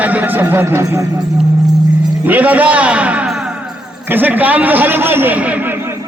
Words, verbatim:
हे दादा कसं काम झालं पाहिजे.